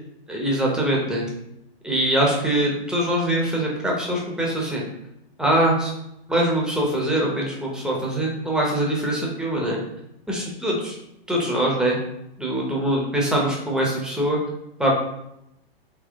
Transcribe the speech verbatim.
exatamente, né. E acho que todos nós devíamos fazer, porque há pessoas que pensam assim: "Ah, se mais uma pessoa a fazer ou menos uma pessoa a fazer, não vai fazer diferença nenhuma", né. Mas se todos todos nós, né, do do mundo pensarmos como essa pessoa, vai